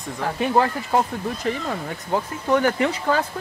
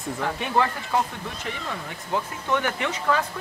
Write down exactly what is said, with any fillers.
Ah, quem gosta de Call of Duty aí, mano, Xbox tem todo, né? Tem os clássicos